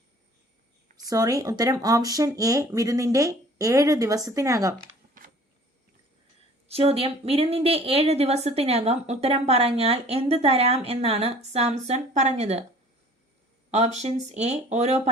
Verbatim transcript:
Sorry ഉത്തരം option A വിരുന്നിന്റെ ഏഴ് ദിവസത്തിനകം. ചോദ്യം, വിരുന്നിന്റെ ഏഴ് ദിവസത്തിനകം ഉത്തരം പറഞ്ഞാൽ എന്ത് തരാം എന്നാണ് സാംസൺ പറഞ്ഞത്? ഓപ്ഷൻസ് എ ഓരോ